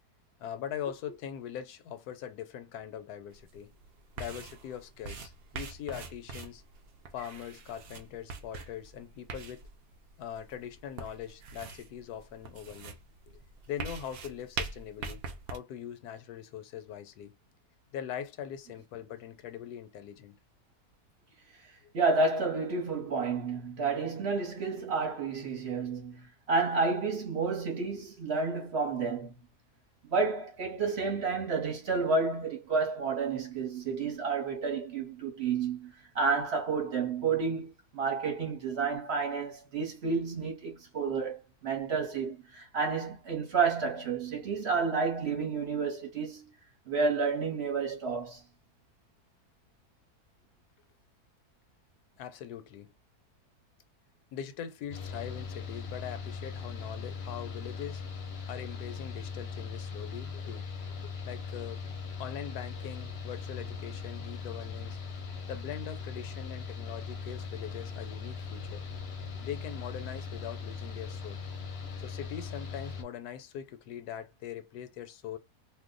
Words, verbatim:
Uh, but I also think village offers a different kind of diversity, diversity of skills. You see artisans, farmers, carpenters, potters, and people with uh, traditional knowledge that cities often overlook. They know how to live sustainably, how to use natural resources wisely. Their lifestyle is simple but incredibly intelligent. Yeah, that's the beautiful point. Traditional skills are precious, and I wish more cities learned from them. But at the same time, the digital world requires modern skills. Cities are better equipped to teach and support them. Coding, marketing, design, finance, these fields need exposure, mentorship, and is- infrastructure. Cities are like living universities where learning never stops. Absolutely. Digital fields thrive in cities, but I appreciate how knowledge, how villages are embracing digital changes slowly too. Like uh, online banking, virtual education, e-governance. The blend of tradition and technology gives villages a unique future. They can modernize without losing their soul. So cities sometimes modernize so quickly that they replace their soul